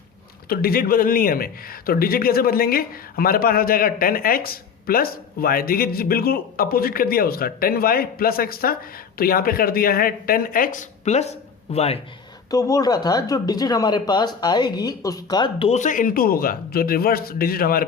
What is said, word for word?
तो डिजिट बदलनी है हमें। तो डिजिट कैसे बदलेंगे, हमारे पास आ जाएगा टेन एक्स प्लस वाई। देखिए बिल्कुल अपोजिट कर दिया उसका, टेन वाई प्लस एक्स था तो यहाँ पे कर दिया है टेन एक्स प्लस वाई। तो बोल रहा था जो डिजिट हमारे पास आएगी उसका दो से इंटू होगा, जो रिवर्स डिजिट हमारे